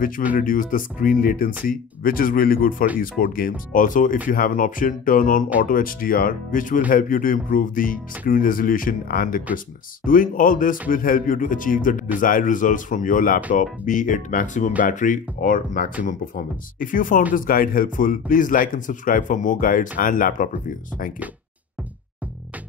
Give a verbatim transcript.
which will reduce the screen latency, which is really good for esport games. Also, if you have an option, turn on auto H D R, which will help you to improve the screen resolution and the crispness. Doing all this will help you to achieve the desired results from your laptop, be it maximum battery or maximum performance. If you found this guide helpful, please like and subscribe for more guides and laptop reviews. Thank you.